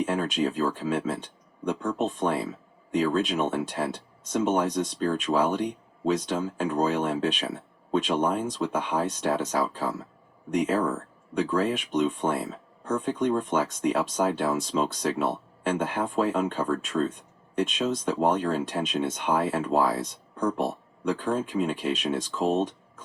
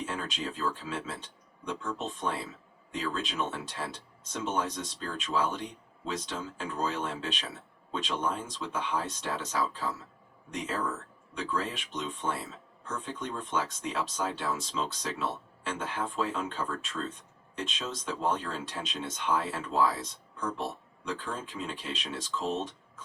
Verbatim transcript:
The energy of your commitment, the purple flame, the original intent, symbolizes spirituality, wisdom, and royal ambition, which aligns with the high-status outcome. The error, the grayish-blue flame, perfectly reflects the upside-down smoke signal and the halfway uncovered truth. It shows that while your intention is high and wise, purple, the current communication is cold,